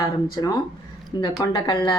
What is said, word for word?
ஆரம்பிச்சிடும். இந்த கொண்டக்கடலை